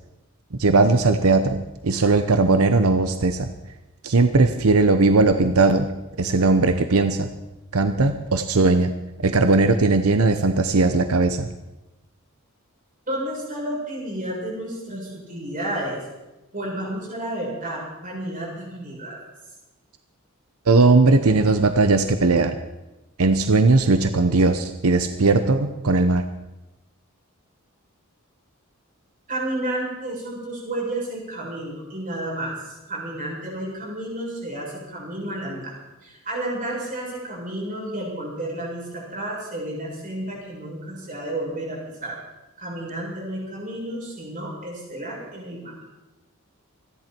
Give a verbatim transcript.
Llevadnos al teatro, y solo el carbonero no bosteza. ¿Quién prefiere lo vivo a lo pintado? Es el hombre que piensa, canta o sueña. El carbonero tiene llena de fantasías la cabeza. ¿Dónde está la utilidad de nuestras utilidades? Volvamos a la verdad, vanidad de vanidades. Todo hombre tiene dos batallas que pelear. En sueños lucha con Dios y despierto con el mar. Caminante, son tus huellas el camino y nada más. Caminante no hay camino, se hace camino al andar. Al andar se hace camino y al volver la vista atrás se ve la senda que nunca se ha de volver a pisar. Caminante no hay camino, sino estelar en el mar.